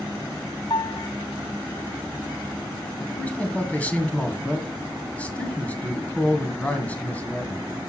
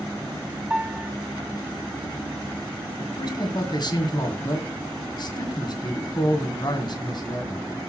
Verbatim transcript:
I thought they seemed to have built cities before the Romans used that.